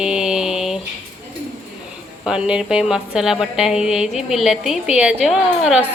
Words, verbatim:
पनीर पे मसला बटा हो जाइए बिलाती पियाज रस